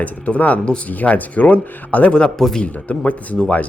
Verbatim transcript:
Тобто вона наносить гігантський урон, але вона повільна, тому майте це на увазі.